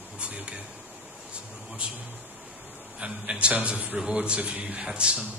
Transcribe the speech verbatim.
hopefully you'll get some rewards from it. And in terms of rewards, have you had some